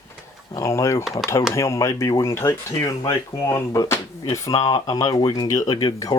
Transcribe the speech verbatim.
I don't know, I told him maybe we can take two and make one, but if not, I know we can get a good